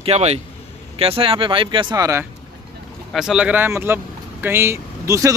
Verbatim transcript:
क्या भाई, कैसा यहाँ पे वाइब कैसा आ रहा है? ऐसा लग रहा है मतलब कहीं दूसरे